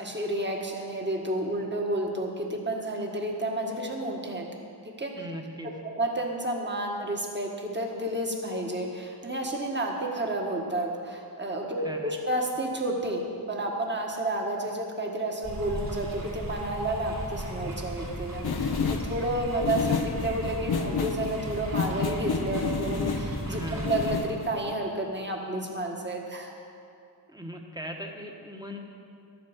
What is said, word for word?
अशी रिॲक्शन हे देतो, उलटं बोलतो, किती पण झाले तरी त्या माझ्यापेक्षा मोठ्या आहेत. ठीक आहे. तर नक्कीच. तेव्हा त्यांचा मान, रिस्पेक्ट ही तर दिलीच पाहिजे आणि अशाने नाती खराब होतात. अ, ती खरं. गोष्ट असते छोटी, पण आपण असं रागाच्या ह्याच्यात काहीतरी असं बोलून जातो, की ते मनाला लागतं समोरच्या व्यक्तीला. तर थोडं मला असं मी काय बोलले, की मोठे झालं, थोडं माघारी घेतलं, थोडं झुकून लागलं तरी काही हरकत नाही, आपलीच माणसं आहेत. मग काय आता, एक मन